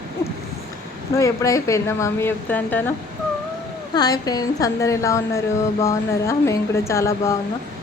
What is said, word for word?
నువ్వు ఎప్పుడైపోయిందా మమ్మీ చెప్తా అంటాను. హాయ్ ఫ్రెండ్స్, అందరు ఎలా ఉన్నారు? బాగున్నారా? మేము కూడా చాలా బాగున్నాం.